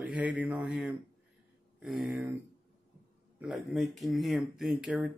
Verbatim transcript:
hating on him and like making him think everything